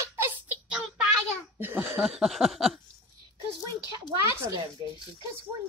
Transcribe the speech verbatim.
a stick on fire. Because when, why? Because when